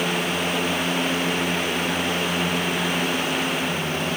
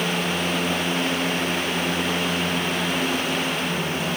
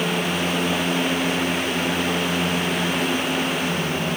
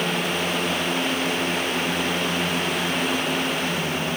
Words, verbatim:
(no speech)